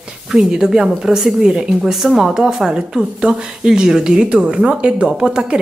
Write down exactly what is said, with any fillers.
Quindi dobbiamo proseguire in questo modo a fare tutto il giro di ritorno e dopo attaccheremo